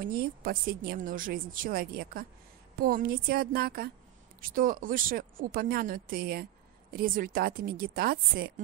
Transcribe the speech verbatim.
в повседневную жизнь человека. Помните, однако, что вышеупомянутые результаты медитации